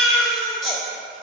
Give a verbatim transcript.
(no speech)